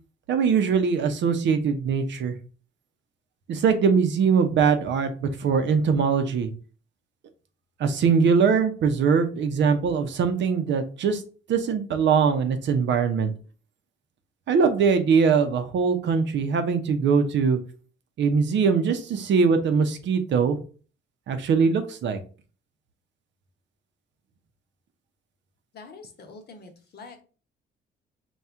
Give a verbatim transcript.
that we usually associate with nature. It's like the Museum of Bad Art, but for entomology. A singular, preserved example of something that just doesn't belong in its environment. I love the idea of a whole country having to go to a museum just to see what a mosquito actually looks like. That is the ultimate flex